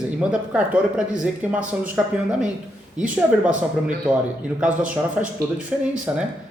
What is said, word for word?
e manda para o cartório para dizer que tem uma ação de juscapião em andamento. Isso é averbação premonitória, e no caso da senhora faz toda a diferença, né?